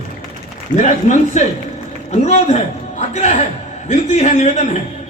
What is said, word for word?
मेरा इस मंच से अनुरोध है, आग्रह है, विनती है, निवेदन है